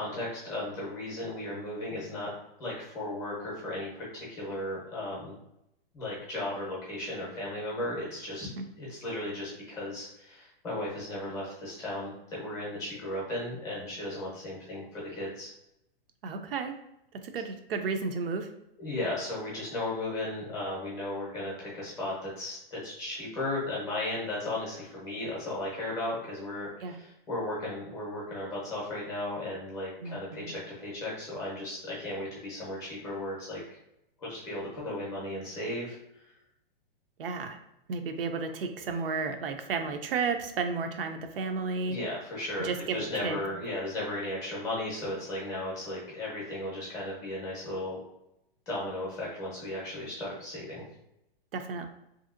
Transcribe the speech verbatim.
context, um, the reason we are moving is not like for work or for any particular um, like job or location or family member. It's just Mhm. it's literally just because my wife has never left this town that we're in that she grew up in, and she doesn't want the same thing for the kids. Okay. That's a good good reason to move. Yeah, so we just know we're moving. Uh, we know we're gonna pick a spot that's that's cheaper. At my end, that's honestly for me. That's all I care about because we're Yeah. we're working we're working our butts off right now and like kind of Mhm. paycheck to paycheck. So I'm just I can't wait to be somewhere cheaper where it's like we'll just be able to put away money and save. Yeah. Maybe be able to take some more like family trips, spend more time with the family, Yeah, for sure. just 'Cause give there's the kid. never yeah, there's never any extra money. So it's like now it's like everything will just kind of be a nice little domino effect once we actually start saving. Definitely.